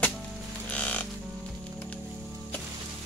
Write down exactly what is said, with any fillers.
(no speech)